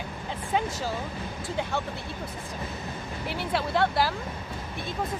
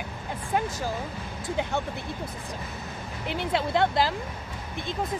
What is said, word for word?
essential to the health of the ecosystem. It means that without them, the ecosystem